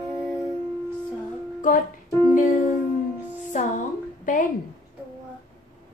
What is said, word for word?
กดหนึ่งสองเป็นตัว